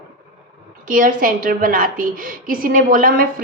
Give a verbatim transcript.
Care centre बनाती। किसी ने बोला मैं